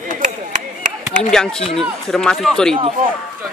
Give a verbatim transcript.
Gli imbianchini, fermati tutto ridi.